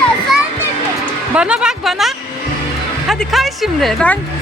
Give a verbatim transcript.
Bana bak bana. Hadi kay şimdi. Ben